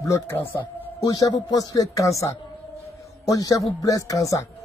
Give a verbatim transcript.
blood cancer, ó ń ṣiṣẹ́ fún prostate cancer, ó ń ṣiṣẹ́ fún breast cancer.